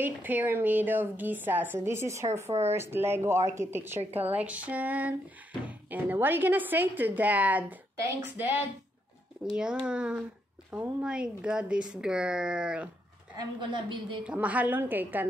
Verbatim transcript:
Great Pyramid of Giza. So this is her first Lego architecture collection. And what are you gonna say to Dad? Thanks, Dad. Yeah. Oh my God, this girl. I'm gonna build it. Mahalon kay kan.